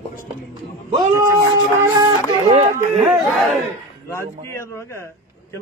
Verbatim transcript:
ರಾಜಕೀಯದೊಳಗ